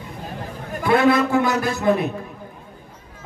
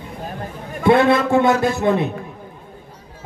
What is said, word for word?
Prema Kumar देशवानी